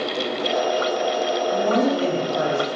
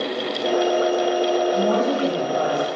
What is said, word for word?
One minute.